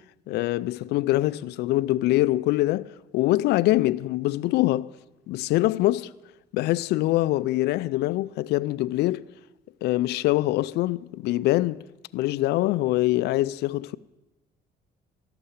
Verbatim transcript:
آآ بيستخدموا الجرافيكس وبيستخدموا الدوبلير وكل ده، وبيطلع جامد، هم بيضبطوها. بس هنا في مصر باحس اللي هو هو بيريّح دماغه، هات يا ابني دوبلير، آآ مش شبهه أصلًا، بيبان، ما ليش دعوة، هو ي عايز ياخد ف